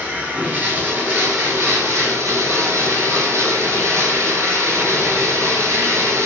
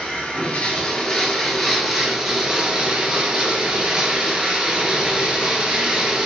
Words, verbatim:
(no speech)